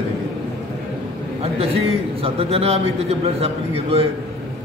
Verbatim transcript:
आणि तशी सातत्यानं आम्ही त्याचे ब्लड सॅम्पलिंग घेतोय.